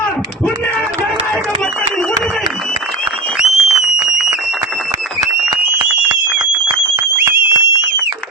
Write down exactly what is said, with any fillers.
உண்மையான ஜனநாயக மக்களின் உரிமை.